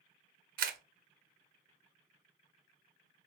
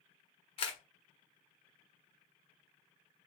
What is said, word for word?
(no speech)